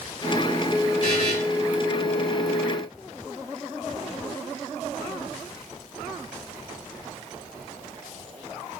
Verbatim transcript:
(no speech)